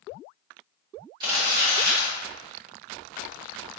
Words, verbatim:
(no speech)